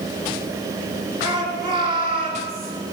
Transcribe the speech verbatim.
(no speech)